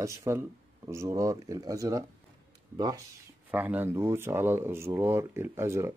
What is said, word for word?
أسفل الزرار الأزرق بحث، فاحنا ندوس على الزرار الأزرق